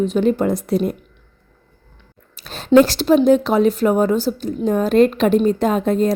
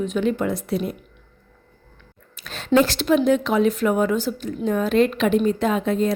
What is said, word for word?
Usually ಬಳಸ್ತೀನಿ. Next ಬಂದು cauliflower ಸ್ವಲ್ಪ ರೇಟ್ ಕಡಿಮೆ ಇತ್ತು, ಹಾಗಾಗಿ